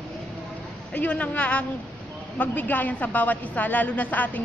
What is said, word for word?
Ayun na nga ang magbigayan sa bawat isa, lalo na sa ating